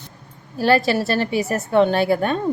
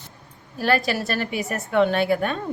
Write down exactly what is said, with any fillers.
ఇలా చిన్న చిన్న పీసెస్గా ఉన్నాయి కదా.